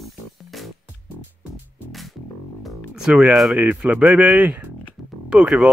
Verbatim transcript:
So we have a Flabébé, Pokeball,